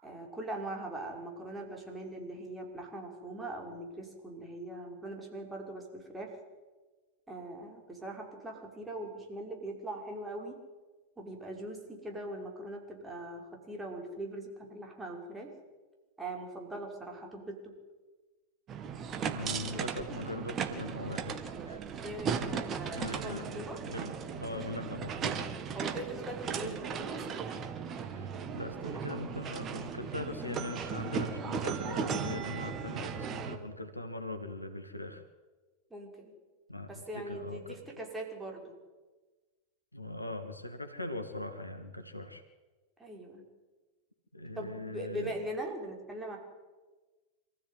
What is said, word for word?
آآ كل أنواعها بقى، المكرونة البشاميل اللي هي بلحمة مفرومة أو النجريسكو اللي هي مكرونة بشاميل برضه بس بالفراخ. آآ بصراحة بتطلع خطيرة والبشاميل بيطلع حلو أوي وبيبقى juicy كده والمكرونة بتبقى خطيرة والflavors بتاعة اللحمة أو الفراخ آآ مفضلة بصراحة توب التوب. أكلتها مرة بال- بالفراخ. ممكن، مع بس يعني دي دي الفكرة افتكاسات برضه. اه بس هي كانت حلوة الصراحة يعني ما كانتش وحشة. أيوه. طب بما إيه، إننا بنتكلم عن